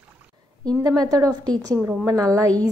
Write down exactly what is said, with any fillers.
இந்த method of teaching ரொம்ப நல்லா ஈஸி